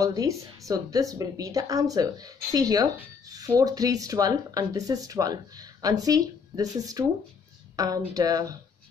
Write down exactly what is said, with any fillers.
all these. So this will be the answer. See here, four three is twelve and this is twelve. And see, this is two and uh,